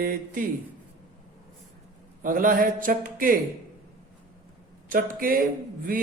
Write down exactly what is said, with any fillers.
खेती। अगला है चटके, चटके वी